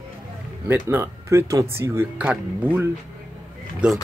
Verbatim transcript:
Maintenant, peut-on tirer quatre boules dans